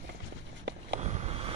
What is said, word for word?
(no speech)